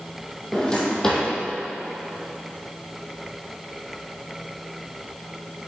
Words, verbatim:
(no speech)